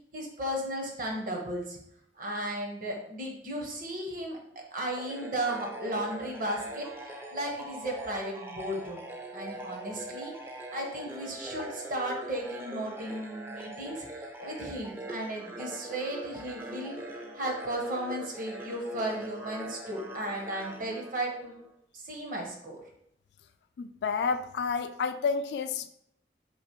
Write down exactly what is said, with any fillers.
his personal stunt doubles. And did you see him eyeing the laundry basket like it is a private boardroom? And honestly, I think we should start taking noting meetings with him. And at this rate, he will have performance review for humans too. And I'm terrified to see my score. Bab, I, I think he's